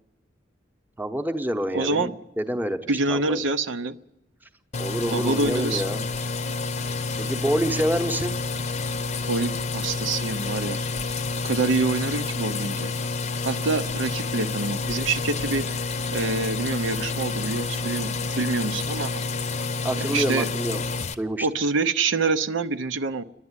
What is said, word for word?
Tablo da güzel oyun O ya. Benim zaman dedem bir öğretmiş gün oynarız tabloyu. ya senle. Olur olur Tablo da oynayalım oynarız. ya. Peki bowling sever misin? Oyun hastasıyım var ya. O kadar iyi oynarım ki bu oyunda. Hatta rakip bile tanımam. Bizim şirkette bir eee bilmiyorum yarışma oldu biliyor musun, biliyor musun, bilmiyor musun ama Hatırlıyorum işte hatırlıyorum. Duymuştum. otuz beş kişinin arasından birinci ben oldum.